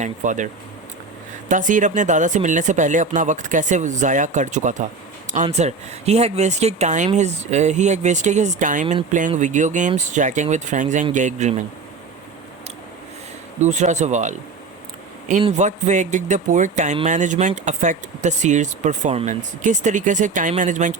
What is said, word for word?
Thank father. तासीर अपने दादा से मिलने से पहले अपना वक्त कैसे ज़ाया कर चुका था? Answer, he had wasted time his uh, he had wasted his time in playing video games, chatting with friends and daydreaming. दूसरा सवाल, In what way did the poor time management affect Taseer's performance? किस तरीके से time management